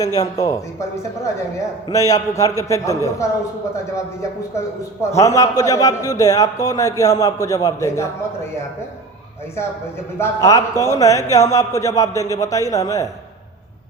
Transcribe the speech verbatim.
देंगे हमको परमिशन पर आ जाएंगे यार। नहीं, आप उखाड़ के फेंक देंगे। उसको बता, जवाब दीजिए उसका, उस पर हम आपको जवाब क्यों दें? आप कौन है कि हम आपको जवाब देंगे? आप मत रहिए यहाँ पे ऐसा। आप कौन है कि हम आपको जवाब देंगे? बताइए ना हमें।